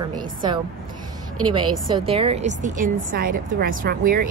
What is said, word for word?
for me. So anyway, so there is the inside of the restaurant. We're